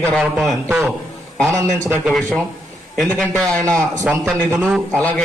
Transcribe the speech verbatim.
రావడం ఎంతో ఆనందించదగ్గ విషయం. ఎందుకంటే ఆయన సొంత నిధులు అలాగే